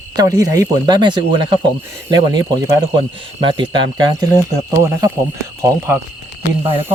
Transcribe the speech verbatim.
เจ้าที่ไทยญี่ปุ่นบ้านแม่ซีอูนะครับผมและวันนี้ผมจะพาทุกคนมาติดตามการเจริญเติบโตนะครับผมของผักกินใบแล้วก็